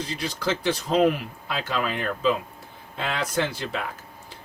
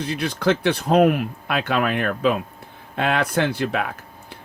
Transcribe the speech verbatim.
You just click this home icon right here. Boom. And that sends you back.